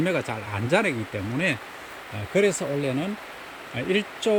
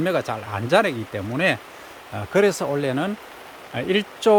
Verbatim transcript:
열매가 잘 안 자라기 때문에 그래서 원래는 일 조